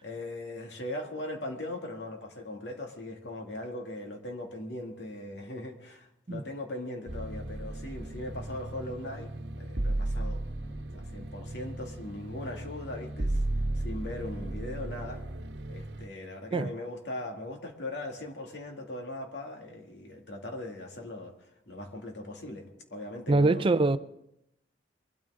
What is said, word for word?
Eh, llegué a jugar el Panteón, pero no lo pasé completo, así que es como que algo que lo tengo pendiente, lo tengo pendiente todavía, pero sí, sí me he pasado el Hollow Knight, eh, lo he pasado al cien por ciento sin ninguna ayuda, ¿viste? Sin ver un video, nada. Este, la verdad que a mí me gusta, me gusta explorar al cien por ciento todo el mapa eh, y tratar de hacerlo lo más completo posible. Obviamente No, de con... hecho,